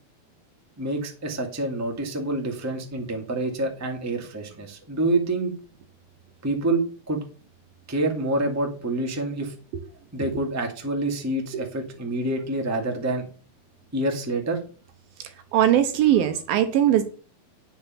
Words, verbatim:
makes a, such a noticeable difference in temperature and air freshness. Do you think people could care more about pollution if they could actually see its effects immediately rather than years later? Honestly, yes. I think vis-